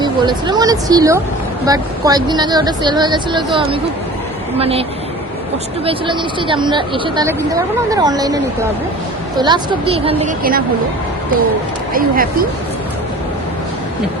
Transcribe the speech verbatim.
বলেছিলাম মানে ছিল, বাট কয়েকদিন আগে ওটা সেল হয়ে গেছিলো, তো আমি খুব মানে কষ্ট পেয়েছিলাম জিনিসটা যে আমরা এসে তাহলে কিনতে পারবো না, আমাদের অনলাইনে নিতে হবে। তো লাস্ট অবধি এখান থেকে কেনা হলো। তো আই ইউ হ্যাপি?